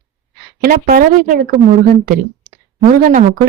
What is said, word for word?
ஏன்னா பறவைகளுக்கு முருகன் தெரியும். முருகன் நம்ம கூட